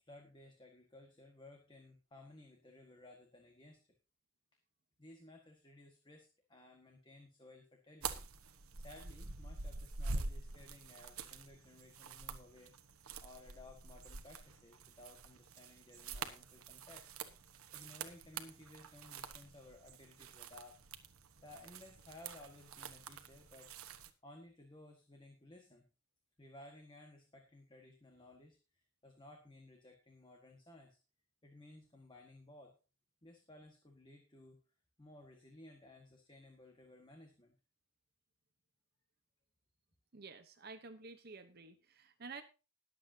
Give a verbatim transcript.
flood-based agriculture worked in harmony with the river rather than against it. These methods reduced risk and maintained soil fertility. Sadly, much of this knowledge is fading as younger generations move away or adopt modern practices without understanding their environmental context. Ignoring community wisdom weakens our ability to adapt. The English has always been a teacher, but only to those willing to listen. Reviving and respecting traditional knowledge does not mean rejecting modern science. It means combining both. This balance could lead to more resilient and sustainable river management. Yes, I completely agree. And I